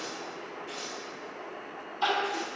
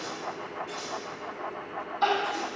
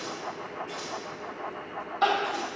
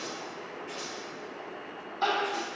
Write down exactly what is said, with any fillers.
(no speech)